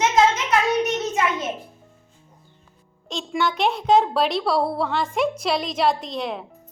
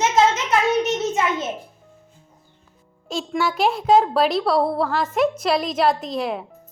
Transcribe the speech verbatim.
कल के कल ही टीवी चाहिए। इतना कहकर बड़ी बहू वहां से चली जाती है।